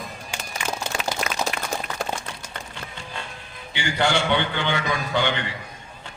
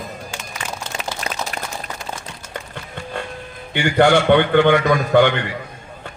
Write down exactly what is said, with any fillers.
ఇది చాలా పవిత్రమైనటువంటి స్థలం. ఇది